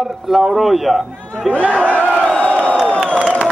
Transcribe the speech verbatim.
La Oroya.